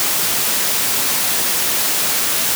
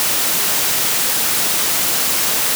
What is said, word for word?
(no speech)